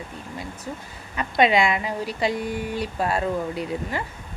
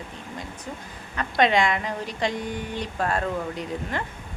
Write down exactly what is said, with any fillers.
തീരുമാനിച്ചു. അപ്പോഴാണ് ഒരു കള്ളിപ്പാറും അവിടെ ഇരുന്ന്